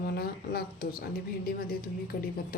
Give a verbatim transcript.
मला लागतोच. आणि भेंडीमध्ये तुम्ही कढीपत्ता